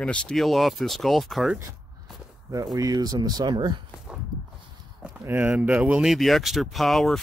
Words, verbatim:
We're going to steal off this golf cart that we use in the summer, and uh, we'll need the extra power